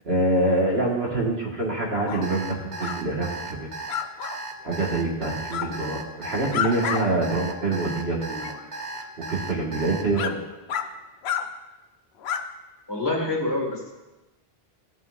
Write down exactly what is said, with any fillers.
آآ يعني مثلًا نشوف لنا حاجة عادل إمام مثلًا فيلم الإرهاب والكباب، حاجة زي بتاعة طيور الظلام، الحاجات اللي هي فيها دراما حلوة ديّة و وقصة جميلة، أنت إيه رأيك؟ والله حلو أوي بس